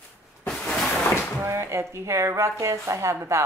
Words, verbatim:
If you hear a ruckus, I have about